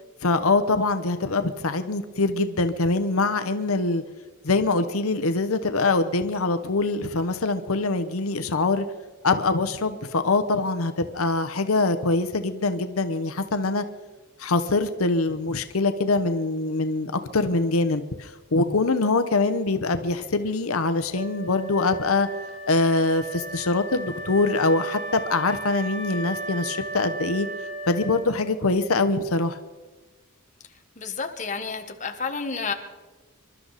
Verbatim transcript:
فآه طبعًا دي هتبقى بتساعدني كتير جدًا كمان، مع إن ال زي ما قُلتِ لي الإزازة تبقى قدّامي على طول، فمثلًا كل ما ييجي لي إشعار أبقى باشرب، فآه طبعًا هتبقى حاجة كويسة جدًا، جدًا، يعني حاسة إن أنا حاصرت المشكلة كده من من أكتر من جانب، وكون إن هو كمان بيبقى بيحسب لي علشان برضه أبقى آآ في استشارات الدكتور أو حتى أبقى عارفة أنا مني لنفسي أنا شربت قد إيه، فدي برضه حاجة كويسة أوي بصراحة. بالضبط، يعني هتبقى فعلًا